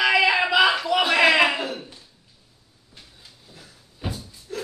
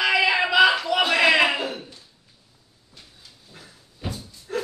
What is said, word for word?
I am Aquaman!